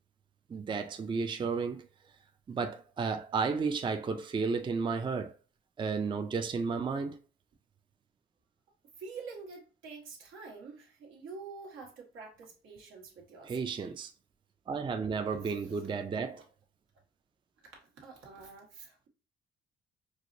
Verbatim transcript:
That's reassuring. But uh, I wish I could feel it in my heart, uh, not just in my mind. Feeling it takes time. You have to practice patience with yourself. Patience. I have never been good at that. Uh-uh.